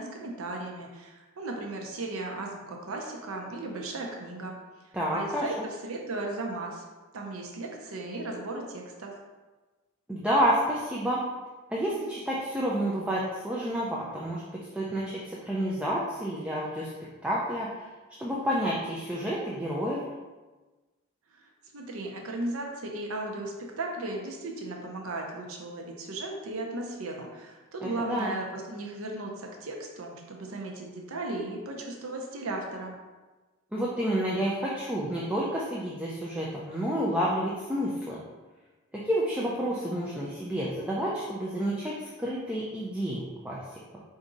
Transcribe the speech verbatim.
с комментариями. Ну, например, серия «Азбука классика» или «Большая книга». А Так, из хорошо. сайтов советую «Арзамас». Там есть лекции и разборы текстов. Да, спасибо. А если читать все равно бывает сложновато, может быть, стоит начать с экранизации или аудиоспектакля, чтобы понять и сюжет, и героев? Смотри, экранизации и аудиоспектакли действительно помогают лучше уловить сюжет и атмосферу. Тут Это да. главное после них вернуться к тексту, чтобы заметить детали и почувствовать стиль автора. Вот именно я и хочу не только следить за сюжетом, но и улавливать смыслы. Какие вообще вопросы нужно себе задавать, чтобы замечать скрытые идеи у классиков?